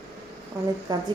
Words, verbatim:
অনেক কাজই